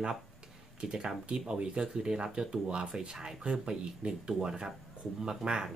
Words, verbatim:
รับกิจกรรม Give Away ก็คือได้รับเจ้าตัวไฟฉายเพิ่มไปอีกหนึ่งตัวนะครับคุ้มมากๆ